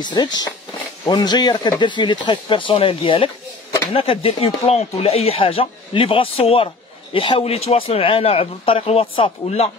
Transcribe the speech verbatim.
ستريتش والنجير كدير فيه لي تخيك بيرسونيل ديالك. هنا كدير اون بلونط ولا اي حاجه اللي بغى الصور يحاول يتواصل معنا عبر طريق الواتساب ولا